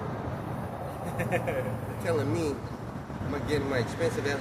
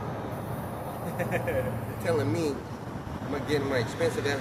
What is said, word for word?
You're telling me I'm gonna get my expensive ass